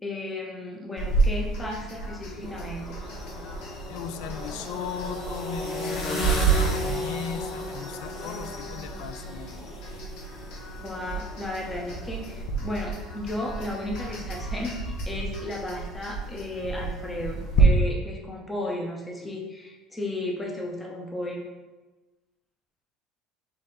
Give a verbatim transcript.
Ehm, bueno, ¿qué pasa específicamente? Usar risotto, bolognese, usar todos los tipos de pancito. Guau, la verdad es que, bueno, yo la única que sé hacer es la pasta eh, Alfredo, que es con pollo. No sé si, si pues te gusta con pollo.